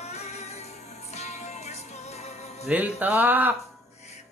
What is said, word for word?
Real talk!